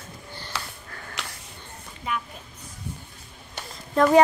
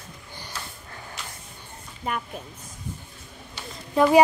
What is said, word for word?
napkins. Now we have